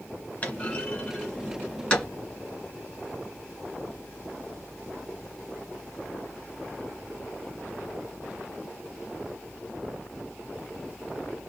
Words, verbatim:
(no speech)